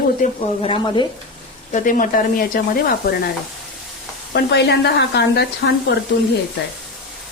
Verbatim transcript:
होते घरामध्ये, तर ते मटार मी याच्यामध्ये वापरणार आहे. पण पहिल्यांदा हा कांदा छान परतून घ्यायचा आहे.